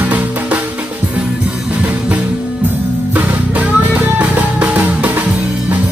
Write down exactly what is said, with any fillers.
(no speech)